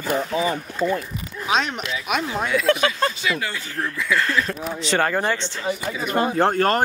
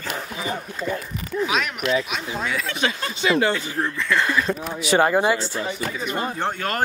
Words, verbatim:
on point. I'm, I'm mindful. Sam knows his root beer. Oh, yeah. Should I go next? I, I, I, y'all, y'all